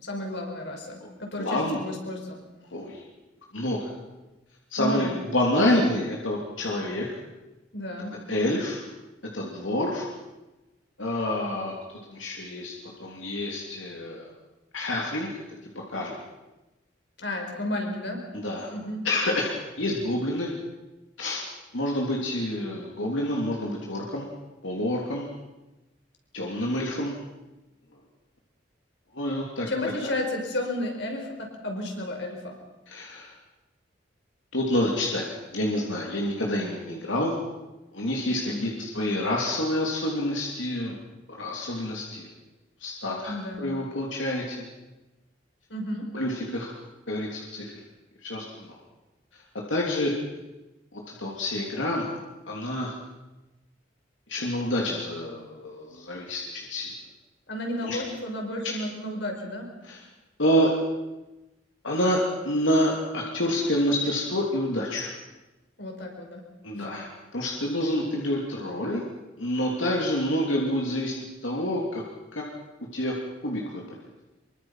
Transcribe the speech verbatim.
Самая главная раса, которая чаще всего Вам? используется. Ой, много. Самые Мгм. банальные- это вот человек, Да. это эльф, это дворф. А, кто там еще есть? Потом есть, э, halfling, это типа карлик. А, такой маленький, да? Да. Мгм. Есть гоблины. Можно быть и гоблином, можно быть орком, полуорком, темным эльфом. Ну, и вот так Чем так далее. отличается темный эльф от обычного эльфа? Тут надо читать. Я не знаю, я никогда ими не играл. У них есть какие-то свои расовые особенности, ра особенности в статах, которые Да. вы получаете, в Мгм. плюсиках, как говорится, в цифре и всё остальное. А также вот эта вот вся игра, она еще на удаче за зависит очень сильно. Она не на Потому что логику, она больше на на удачу, да? А она на актерское мастерство и удачу. Вот так вот, да? Да, потому что ты должен отыгрывать роль, но также многое будет зависеть от того, как как у тебя кубик выпадет.